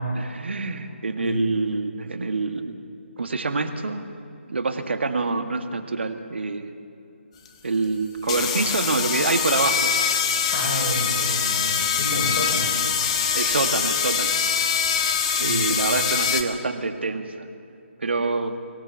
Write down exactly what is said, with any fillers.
en el, en el... ¿Cómo se llama esto? Lo que pasa es que acá no, no es natural. Eh, el cobertizo, no, lo que hay por abajo. Ah, es como el sótano. El sótano, el sótano. Sí, la verdad es una serie bastante tensa. Pero